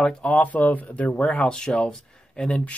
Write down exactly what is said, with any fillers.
product off of their warehouse shelves and then